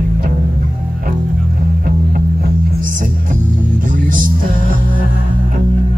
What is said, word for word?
(no speech)